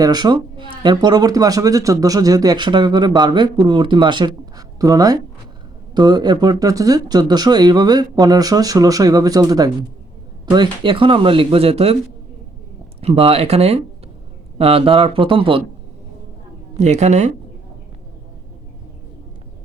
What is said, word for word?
তেরোশো। এর পরবর্তী মাস হবে যে চোদ্দোশো, যেহেতু একশো টাকা করে বাড়বে পূর্ববর্তী মাসের তুলনায়, তো এরপরটা হচ্ছে যে চোদ্দোশো, এইভাবে পনেরোশো, ষোলোশো এইভাবে চলতে থাকবে। তো এখন আমরা লিখবো যেহেতু বা এখানে দ্বারার প্রথম পদ, যে এখানে